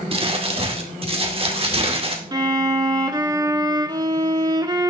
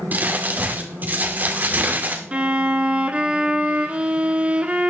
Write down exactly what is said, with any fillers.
(no speech)